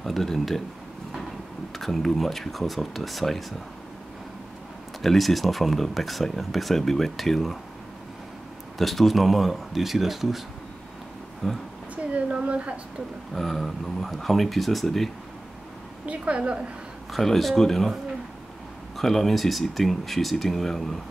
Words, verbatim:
Other than that, can't do much because of the size. Uh. At least it's not from the backside. Uh. Backside will be wet tail. Uh. The stools normal. Do you see the stools? Huh? See the normal hard stool. Uh, normal hard. How many pieces a day? Usually quite a lot. Quite a lot is good, you know. Quite a lot means he's eating. She's eating well. You know?